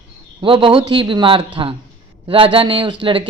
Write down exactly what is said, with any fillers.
वह बहुत ही बीमार था। राजा ने उस लड़के